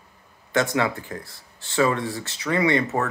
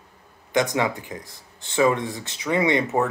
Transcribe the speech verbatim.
That's not the case. So it is extremely important